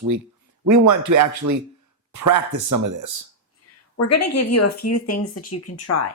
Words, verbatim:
week, we want to actually practice some of this. We're going to give you a few things that you can try.